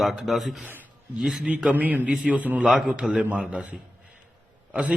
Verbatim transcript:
ਰੱਖਦਾ ਸੀ, ਜਿਸ ਦੀ ਕਮੀ ਹੁੰਦੀ ਸੀ ਉਸ ਨੂੰ ਲਾ ਕੇ ਉਹ ਥੱਲੇ ਮਾਰਦਾ ਸੀ। ਅਸੀਂ